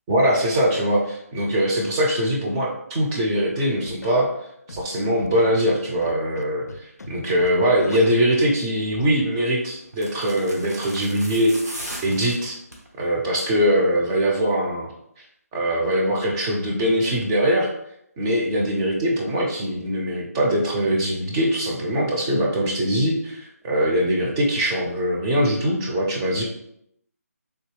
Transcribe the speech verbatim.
Voilà, c'est ça, tu vois? Donc heu, c'est pour ça que je te dis, pour moi, toutes les vérités ne sont pas forcément bonnes à dire, tu vois? Heu, donc heu, voilà, il y a des vérités qui, oui, méritent d'être, heu, d'être divulguées et dites, heu, parce que, heu, va y avoir un heu, va y avoir quelque chose de bénéfique derrière. Mais il y a des vérités pour moi qui ne méritent pas d'être, heu, divulguées tout simplement parce que, bah, comme je t'ai dit, heu, il y a des vérités qui changent rien du tout, tu vois? Tu vas di